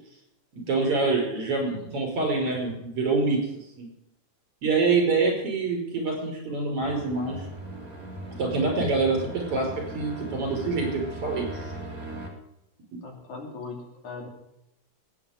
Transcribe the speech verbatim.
Então, já, já, como eu falei, né, virou um mix, assim. E aí a ideia é que, que vai se misturando mais e mais. Só que ainda tem a galera super clássica que, que toma desse jeito, que eu falei. Tá, tá doido, cara.